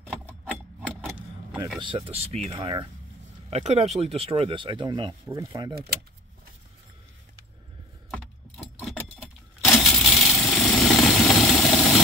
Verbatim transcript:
I'm going to have to set the speed higher. I could absolutely destroy this. I don't know. We're going to find out, though.